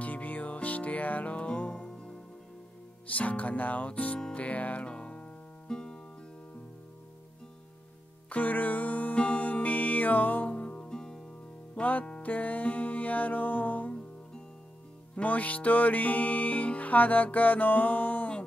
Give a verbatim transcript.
き火をしてやろう、魚を釣ってやろう、くるみを割ってやろう、もう一人裸の